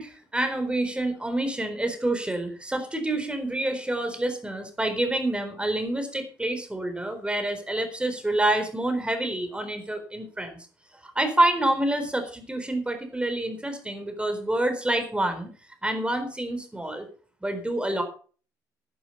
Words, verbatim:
And omission, omission is crucial. Substitution reassures listeners by giving them a linguistic placeholder, whereas ellipsis relies more heavily on inter- inference. I find nominal substitution particularly interesting because words like one and one seem small but do a lot.